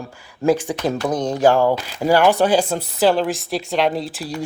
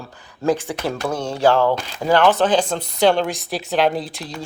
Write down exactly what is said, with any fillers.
Mexican blend, y'all. And then I also had some celery sticks that I need to use